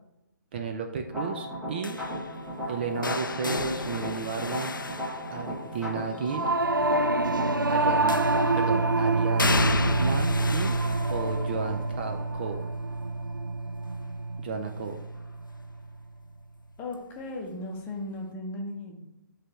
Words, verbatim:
Penélope Cruz y Elena Ballesteros, Miguel Ibarra, Dina Gil, Ariana, perdón, Ariana y o Joanna Co. Joanna Co. Ok, no sé, no tengo ni